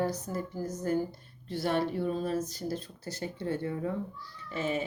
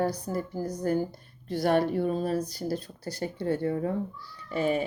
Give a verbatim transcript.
Hepinizin güzel yorumlarınız için de çok teşekkür ediyorum. Ee,